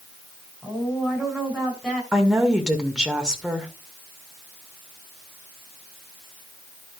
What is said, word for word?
Oh, I don't know about that. I know you didn't, Jasper.